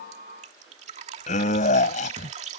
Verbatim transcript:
Ugh.